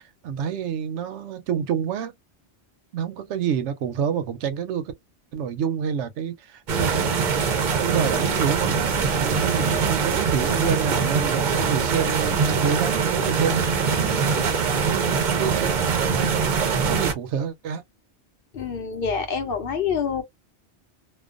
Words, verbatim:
Anh thấy nó chung chung quá, nó hông có cái gì nó cụ thể và cũng chẳng có đưa cái cái nội dung hay là cái cái cái lời nhắn nhủ của nó nó nó cũng không có giới thiệu như nào nên là cái người xem người ta cũng có thể xem. Nó cứ cái gì cụ thể cả. Ừm, dạ, em cũng thấy như